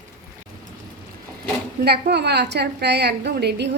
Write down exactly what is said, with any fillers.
দেখো আমার আচার প্রায় একদম রেডি